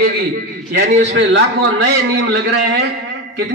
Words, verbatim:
यानी उसमें लाखों नए नियम लग रहे हैं।